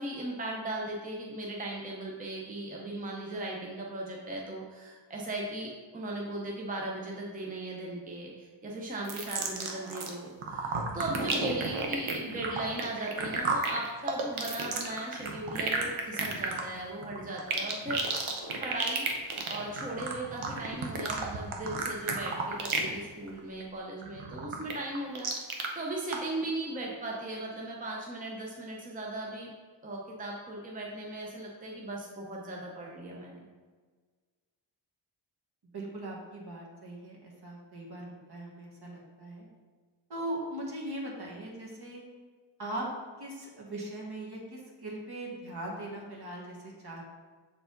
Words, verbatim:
भी इम्पैक्ट डाल देती है कि मेरे टाइम टेबल पे कि अभी मान लीजिए राइटिंग का प्रोजेक्ट है तो ऐसा है कि उन्होंने बोल दिया कि बारह बजे तक देने ही है दिन के या फिर शाम के चार बजे तक दे दो। तो अब जब डेडलाइन की एक डेडलाइन आ जाती है ना तो आपका जो बना बनाया शेड्यूल है वो खिसक जाता है, वो हट जाता है और फिर पढ़ाई और छोड़े हुए काफ़ी टाइम हो गया मतलब दिल से जो बैठ के करती थी स्कूल में, कॉलेज में तो उसमें टाइम हो गया। तो अभी सिटिंग भी नहीं बैठ पाती है मतलब मैं पाँच मिनट दस मिनट से ज़्यादा अभी अ, किताब खोल के बैठने में ऐसा लगता है कि बस बहुत ज़्यादा पढ़ लिया मैंने। बिल्कुल, आपकी बात सही है, ऐसा कई बार होता है, हमें ऐसा लगता है। तो मुझे ये बताइए जैसे आप किस विषय में या किस स्किल पे ध्यान देना फ़िलहाल जैसे चाहते